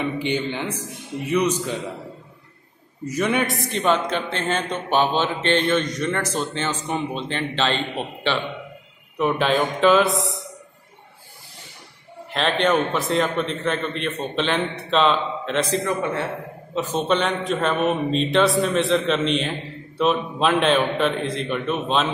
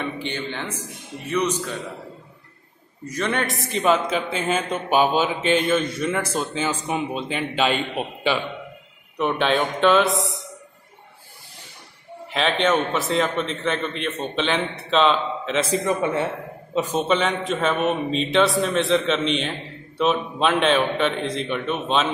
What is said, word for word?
Concave lens use कर रहा है। यूनिट्स की बात करते हैं तो पावर के जो यूनिट्स होते हैं उसको हम बोलते हैं डायोप्टर। तो डायोप्टर्स है क्या, ऊपर से ही आपको दिख रहा है क्योंकि ये फोकल लेंथ का रेसिप्रोकल है और फोकल लेंथ जो है वो मीटर्स में मेजर करनी है। तो one dioptre is equal to one